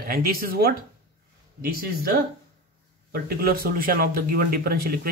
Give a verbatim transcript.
And this is what? This is the particular solution of the given differential equation.